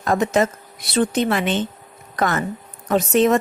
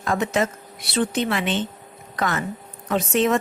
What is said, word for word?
अब तक श्रुति माने कान और सेवत